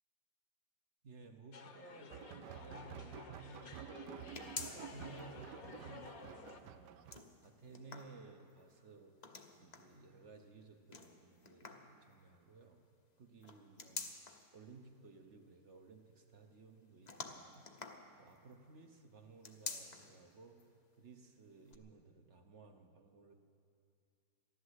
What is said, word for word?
Yeah, move. 아테네 가서 여러 가지 유적들을 참여하고요. 거기 올림픽도 열리고 해가 올림픽 스타디움도 있고 앞으로 그리스 박물관하고 그리스 유물들을 다 모아놓은 박물관